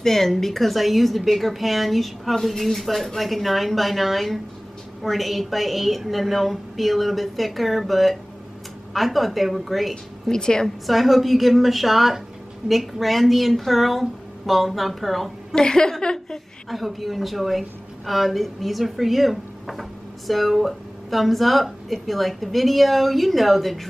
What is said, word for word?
thin because I used a bigger pan. You should probably use but like a nine by nine or an eight by eight, and then they'll be a little bit thicker, but I thought they were great. Me too. So I hope you give them a shot. Nick, Randy, and Pearl. Well, not Pearl. I hope you enjoy. Uh, th these are for you. So thumbs up if you like the video. You know the drill.